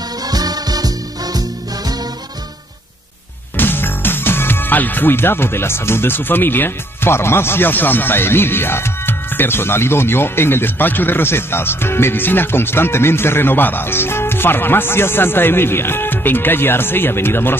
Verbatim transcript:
Al cuidado de la salud de su familia, Farmacia Santa Emilia. Personal idóneo en el despacho de recetas, medicinas constantemente renovadas. Farmacia Santa Emilia, en calle Arce y avenida Morazán.